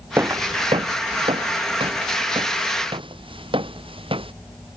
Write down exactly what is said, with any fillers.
(no speech)